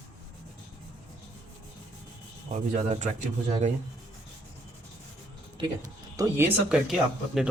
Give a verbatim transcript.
और भी ज़्यादा अट्रैक्टिव हो जाएगा ये। ठीक है, तो ये सब करके आप अपने